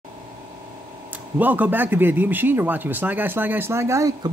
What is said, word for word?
Welcome back to V I D Machine. You're watching the Sly Guy, Sly Guy, Sly Guy.